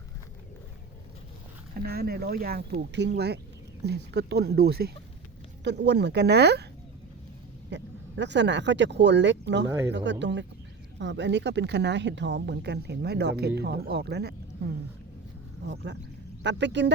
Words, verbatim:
คะน้าในล้อยางปลูกทิ้งไว้นี่ก็ต้นดูสิต้นอ้วนเหมือนกันนะเนี่ยลักษณะเขาจะโคนเล็กเนาะแล้วก็ตรงนี้อ่าอันนี้ก็เป็นคะน้าเห็ดหอมเหมือนกันเห็นไหมดอกเห็ดหอมออกแล้วเนี่ยอืมออกแล้วตัดไปกิน